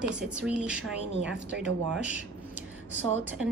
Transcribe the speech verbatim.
This, it's really shiny after the wash. Salt and